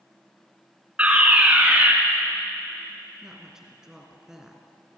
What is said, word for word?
Not much of a drop at that.